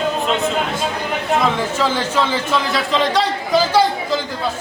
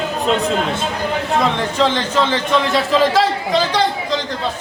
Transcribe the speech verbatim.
চল্লিশ চল্লিশ চল্লিশ চল্লিশ চল্লিশ চল্লিশ